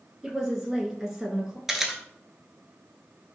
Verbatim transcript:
It was as late as seven o'clock.